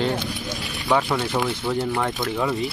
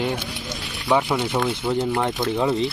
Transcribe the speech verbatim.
બારસો ને છવ્વીસ વજનમાં થોડી હળવી